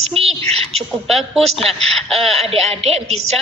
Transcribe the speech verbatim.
cukup bagus. Nah, adik-adik bisa